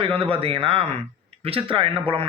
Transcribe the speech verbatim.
வந்து பார்த்தீங்கன்னா விசித்ரா என்ன புலம்